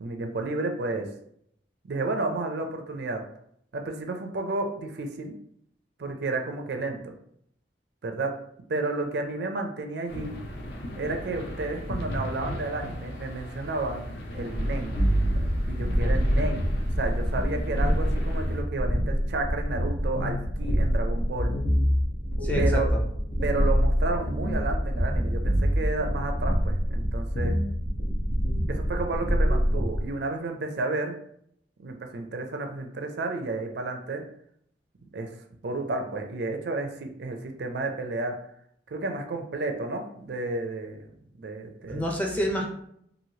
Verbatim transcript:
en mi tiempo libre, pues dije, bueno, vamos a darle la oportunidad. Al principio fue un poco difícil porque era como que lento, ¿verdad? Pero lo que a mí me mantenía allí era que ustedes cuando me hablaban del anime me mencionaban el Nen, y yo que era el Nen, o sea, yo sabía que era algo así como que lo equivalente al chakra en Naruto, al ki en Dragon Ball. Sí, pero, exacto. Pero lo mostraron muy adelante en el anime, yo pensé que era más atrás, pues. Entonces, eso fue como algo que me mantuvo, y una vez lo empecé a ver, me empezó a interesar, me empezó a interesar, y ahí para adelante es brutal, pues. Y de hecho es, es el sistema de pelea, creo que más completo, ¿no? De, de, de, de... No sé si el más